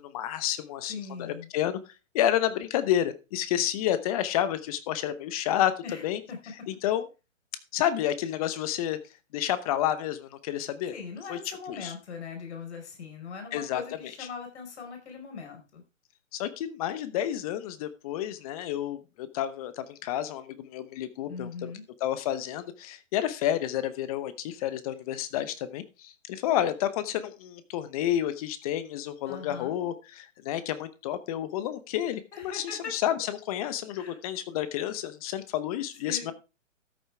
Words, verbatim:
no máximo, assim, quando era Sim. pequeno, e era na brincadeira. Esquecia até, achava que o esporte era meio chato também. Então, sabe aquele negócio de você deixar pra lá mesmo, não querer saber? Sim, não Foi era seu tipo isso. momento, né, digamos assim, não era uma coisa que te Exatamente. chamava atenção naquele momento. Só que mais de dez anos depois, né, eu eu estava estava em casa, um amigo meu me ligou perguntando o que Uhum. que eu estava fazendo, e era férias, era verão aqui, férias da universidade também. Ele falou: "Olha, tá acontecendo um um torneio aqui de tênis, o Roland Aham. Garros, né, que é muito top". Eu: "Roland o quê?". Ele: "Como assim você não sabe, você não conhece, você não jogou tênis quando era criança, você sempre falou isso?". E esse Sim. meu